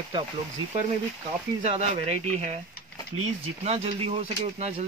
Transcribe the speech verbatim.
आप लोग जीपर में भी काफ़ी ज़्यादा वैरायटी है। प्लीज़ जितना जल्दी हो सके उतना जल्दी